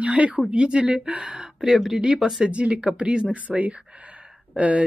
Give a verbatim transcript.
их увидели, приобрели, посадили капризных своих